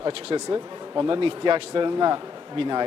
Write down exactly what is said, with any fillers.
Açıkçası onların ihtiyaçlarına binaen